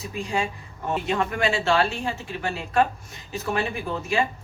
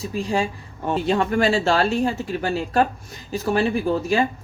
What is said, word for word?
Recipe है। और यहाँ पे मैंने दाल ली है तकरीबन एक कप, इसको मैंने भिगो दिया।